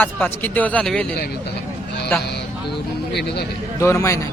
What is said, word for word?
पाच पाच किती दिवस झाले वेली? दहा दोन महिने झाले. दोन महिने